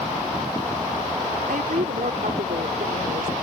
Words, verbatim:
I read more popular opinion